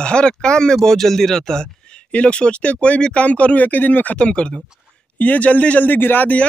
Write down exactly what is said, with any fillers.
हर काम में बहुत जल्दी रहता है। ये लोग सोचते कोई भी काम करूँ एक ही दिन में ख़त्म कर दूँ, ये जल्दी जल्दी गिरा दिया